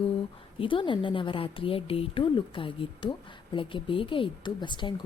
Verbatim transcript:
ಇದು ನನ್ನ ನವರಾತ್ರಿಯ ಡೇ ಟು ಲುಕ್ ಆಗಿತ್ತು. ಬೆಳಗ್ಗೆ ಬೇಗ ಇದ್ದು ಬಸ್ ಸ್ಟ್ಯಾಂಡ್